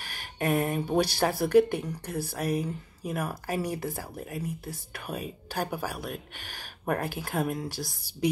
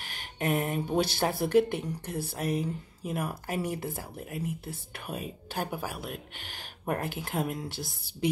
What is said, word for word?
and which that's a good thing, because I, you know, I need this outlet. I need this toy type of outlet where I can come and just be